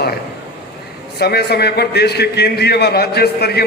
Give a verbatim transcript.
समय समय पर देश के केंद्रीय व राज्य स्तरीय